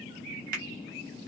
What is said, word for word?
(no speech)